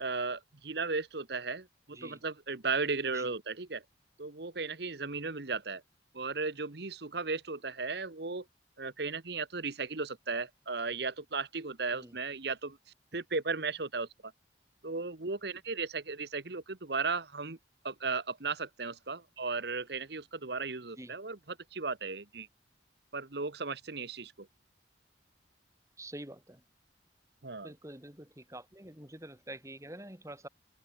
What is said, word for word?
अ, गीला वेस्ट होता है, वो तो जी। मतलब बायोडिग्रेडेबल होता है, ठीक है? तो वो कहीं न कहीं ज़मीन में मिल जाता है और जो भी सूखा वेस्ट होता है, वो अ, कहीं न कहीं या तो रिसाइकिल हो सकता है अ, या तो प्लास्टिक होता है हुँ। उसमें या तो फिर पेपर मैश होता है उसका। तो वो कहीं न कहीं रिसाइकिल रिसाइकिल होके दोबारा हम अ अ, अपना सकते हैं उसका और कहीं न कहीं उसका दोबारा यूज़ होता जी। है और बहुत अच्छी बात है ये। जी, पर लोग समझते नहीं हैं इस चीज़ को। सही बात है। हाँ। बिल्कुल, बिल्कुल ठीक कहा आपने। मुझे तो लगता है कि कहते हैं ना, थोड़ा-सा